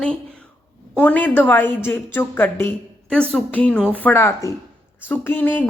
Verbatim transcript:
ਨੇ ਉਹਨੇ ਦਵਾਈ ਜੇਬ ਚੋਂ ਕੱਢੀ ਤੇ ਸੁੱਖੀ ਨੂੰ ਫੜਾਤੀ। ਸੁੱਖੀ ਨੇ